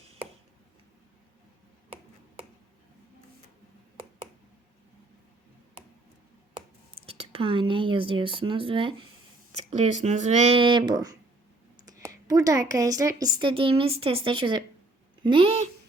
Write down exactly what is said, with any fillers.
Kütüphane yazıyorsunuz ve tıklıyorsunuz ve bu. Burada arkadaşlar istediğimiz testleri çözebilirsiniz. Ne?